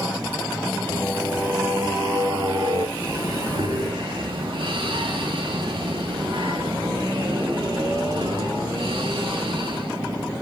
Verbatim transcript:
(no speech)